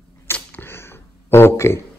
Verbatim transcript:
Okay.